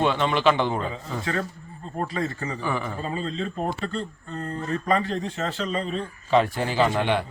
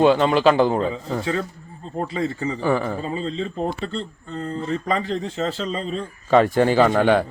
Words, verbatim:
നമ്മൾ കണ്ടത് മുഴുവൻ ചെറിയ പോട്ടിലാണ് ഇരിക്കുന്നത്. നമ്മൾ വലിയൊരു പോട്ടൊക്കെ റീപ്ലാന്റ് ചെയ്തതിന് ശേഷമുള്ള ഒരു കാഴ്ചയാണ് ഈ കാണുന്നത് അല്ലേ.